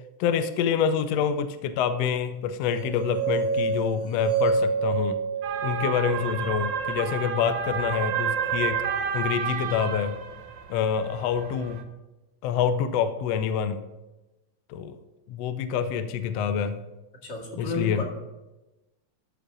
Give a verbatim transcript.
तो इसके लिए मैं सोच रहा हूँ कुछ किताबें पर्सनैलिटी डेवलपमेंट की जो मैं पढ़ सकता हूँ उनके बारे में सोच रहा हूँ कि जैसे अगर बात करना है तो उसकी एक अंग्रेजी किताब है, how to how to talk to anyone, तो वो भी काफ़ी अच्छी किताब है अच्छा, उसको तुमने नहीं इसलिए। पढ़ा?